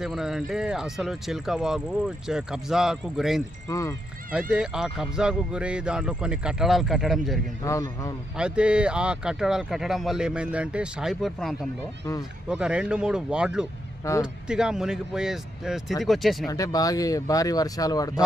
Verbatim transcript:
ఏమన్నారంటే అసలు చిల్కవాగు కబ్జాకు గురైంది. అయితే ఆ కబ్జాకు గురై దాంట్లో కొన్ని కట్టడాలు కట్టడం జరిగింది. అవును అవును అయితే ఆ కట్టడాలు కట్టడం వల్ల ఏమైందంటే షాయిపూర్ ప్రాంతంలో ఒక రెండు మూడు వార్డులు పూర్తిగా మునిగిపోయే స్థితికి వచ్చేసినాయి. అంటే బాగా భారీ వర్షాలు పడతాయి.